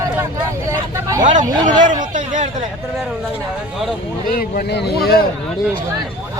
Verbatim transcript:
மூணு பேர் மொத்தம் இதே இடத்துல எத்தனை பேர் உள்ளாங்க? முடிவு பண்ணி நீங்க முடிவு பண்ணி